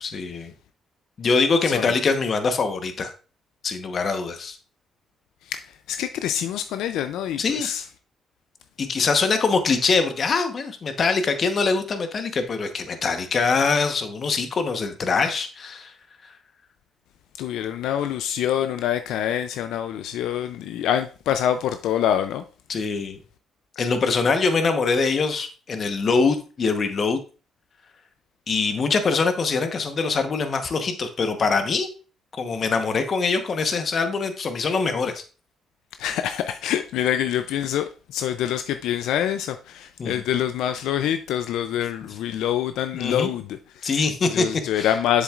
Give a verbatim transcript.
Sí. Yo digo que Son, Metallica es mi banda favorita, sin lugar a dudas. es que crecimos con ellas, ¿no? Y Sí, pues, y quizás suena como cliché, porque, ah, bueno, es Metallica, ¿a quién no le gusta Metallica? Pero es que Metallica son unos íconos del trash. tuvieron una evolución, una decadencia, una evolución y han pasado por todo lado, ¿no? Sí. En lo personal, yo me enamoré de ellos en el Load y el Reload, y muchas personas consideran que son de los álbumes más flojitos, pero para mí, como me enamoré con ellos con ese, ese álbum, pues a mí son los mejores. Mira que yo pienso, soy de los que piensa eso. Mm. Es de los más flojitos, los del Reload and Ujú. Load. Sí. Yo, yo era más